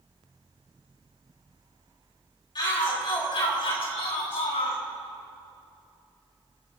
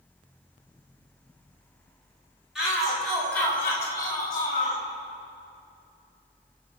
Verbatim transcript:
(no speech)